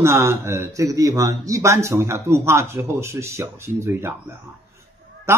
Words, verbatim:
呢，呃，这个地方一般情况下钝化之后是小心追长的啊。